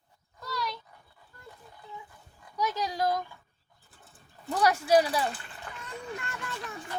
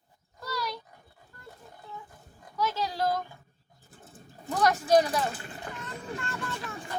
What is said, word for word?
কই গেল? ঘুমাস যাও না, দাও।